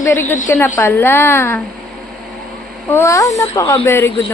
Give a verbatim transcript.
Very good ka na pala. Wow, napaka very good